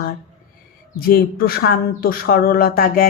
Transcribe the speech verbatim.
যে প্রশান্ত সরলতা জ্ঞান